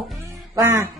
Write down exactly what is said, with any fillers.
và